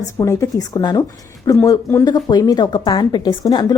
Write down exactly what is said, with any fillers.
Spoon అయితే తీసుకున్నాను. ఇప్పుడు ముందుగా పొయ్యి మీద ఒక పాన్ పెట్టేసుకుని అందులో